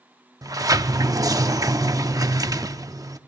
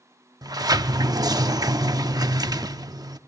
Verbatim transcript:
(no speech)